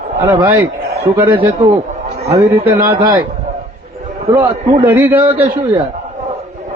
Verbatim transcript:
અરે ભાઈ શું કરે છે તું? આવી રીતે ના થાય. તું ડરી ગયો કે શું યાર?